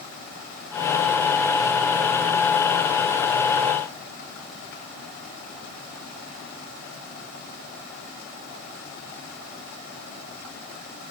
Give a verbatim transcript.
(no speech)